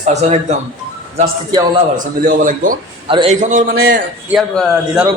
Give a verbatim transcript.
person একদম just কি OLA version দিলে ওলা লাগবো আর এইখনৰ মানে ইয়াৰ ডিলাৰৰ